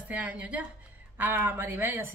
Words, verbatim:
este año ya. A Maribel y a